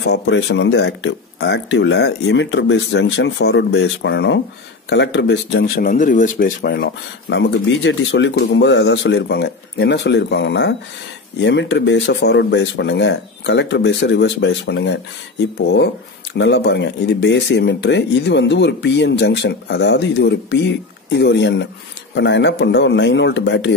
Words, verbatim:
Operation வந்து active. ஆக்டிவ்ல emitter base junction forward base பண்ணணும், collector base junction வந்து reverse base பண்ணணும். நமக்கு பிஜேடி சொல்லி கொடுக்கும்போது அதான் சொல்லியிருப்பாங்க. என்ன சொல்லியிருப்பாங்கன்னா எமிட்டர் பேஸை ஃபார்வர்ட் பேஸ் பண்ணுங்க, கலெக்டர் பேஸை ரிவர்ஸ் பேஸ் பண்ணுங்க. இப்போ நல்லா பாருங்க, இது பேஸ் எமிட்டர், இது வந்து ஒரு பிஎன் ஜங்ஷன், அதாவது இது ஒரு பி, இது ஒரு என். இப்போ நான் என்ன பண்றேன், ஒரு நைன் வோல்ட் பேட்டரி